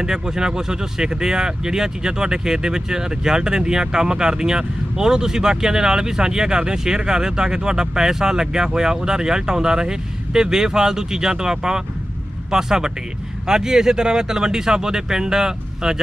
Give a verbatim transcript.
कुछ ना कुछ वो सिखते आ, ਜਿਹੜੀਆਂ ਚੀਜ਼ਾਂ ਤੁਹਾਡੇ ਖੇਤ ਦੇ ਵਿੱਚ ਰਿਜ਼ਲਟ ਦਿੰਦੀਆਂ ਕੰਮ ਕਰਦੀਆਂ ਉਹਨੂੰ ਤੁਸੀਂ ਬਾਕੀਆਂ ਦੇ ਨਾਲ ਵੀ ਸਾਂਝੀਆਂ ਕਰਦੇ ਹੋ, ਸ਼ੇਅਰ ਕਰਦੇ ਹੋ ਤਾਂ ਕਿ ਤੁਹਾਡਾ ਪੈਸਾ ਲੱਗਿਆ ਹੋਇਆ ਉਹਦਾ ਰਿਜ਼ਲਟ ਆਉਂਦਾ ਰਹੇ ਤੇ ਬੇਫਾਲਤੂ ਚੀਜ਼ਾਂ ਤੋਂ ਆਪਾਂ ਪਾਸਾ ਵੱਟੀਏ। ਅੱਜ ਹੀ ਇਸੇ ਤਰ੍ਹਾਂ ਮੈਂ ਤਲਵੰਡੀ ਸਾਬੋ ਦੇ ਪਿੰਡ